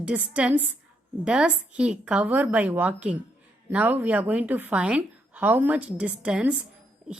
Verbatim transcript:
distance does he cover by walking? Now we are going to find how much distance